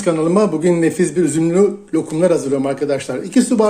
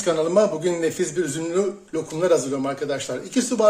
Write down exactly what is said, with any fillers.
Kanalıma bugün nefis bir üzümlü lokumlar hazırlıyorum arkadaşlar. iki su bardağı